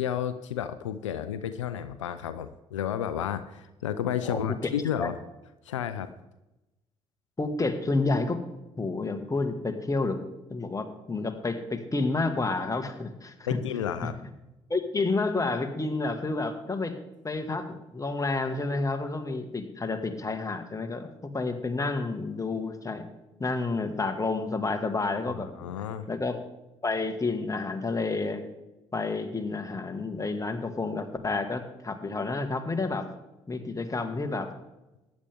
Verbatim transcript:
เที่ยวที่แบบภูเก็ตอะพี่ไปเที่ยวไหนมาบ้างครับผมหรือว่าแบบว่าเราก็ไปเฉอ๋อพาะภูเก็ตที่ที่แบบใช่ครับภูเก็ตส่วนใหญ่ก็โหอย่างพูดไปเที่ยวหรือต้องบอกว่าเหมือนกับไปไปกินมากกว่าครับ ไปกินเหรอครับไปกินมากกว่าไปกินแบบคือแบบก็ไปไปพักโรงแรมใช่ไหมครับแล้วก็มีติดอาจจะติดชายหาดใช่ไหมก็ก็ไปไปนั่งดูชายนั่งตากลมสบายสบายแล้วก็แบบอ๋อแล้วก็ไปกินอาหารทะเลไปกินอาหารในร้านกาแฟกาแฟก็ขับอยู่แถวนั้นนะครับไม่ได้แบบมีกิจกรรมที่แบบ